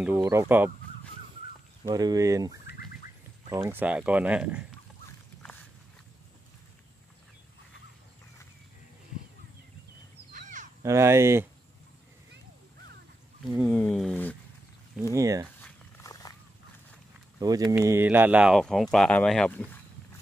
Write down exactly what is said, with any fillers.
ดูรอบๆบริเวณของสระก่อนนะฮะอะไรนี่นี่รู้จะมีลาดราวของปลาไหมครับ